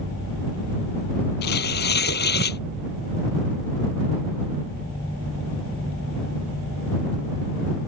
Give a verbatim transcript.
(no speech)